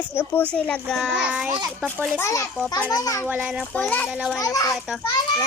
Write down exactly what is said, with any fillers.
Ito po sila guys. Ipapulis na po para mawala na po yung dalawa na po ito.